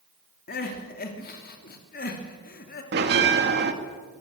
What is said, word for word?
(no speech)